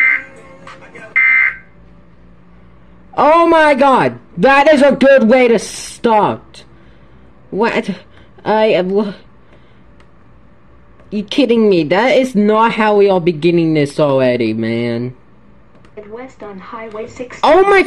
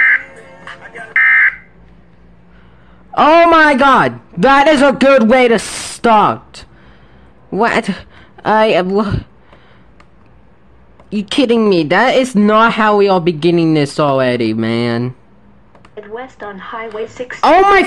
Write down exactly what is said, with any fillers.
Oh my god, that is a good way to start. What? I am... You kidding me? That is not how we are beginning this already, man. West on Highway six. Oh my